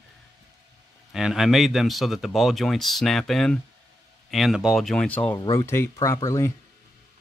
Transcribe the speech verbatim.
And I made them so that the ball joints snap in and the ball joints all rotate properly.